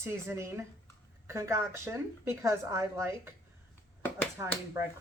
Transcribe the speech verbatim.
seasoning concoction because I like Italian bread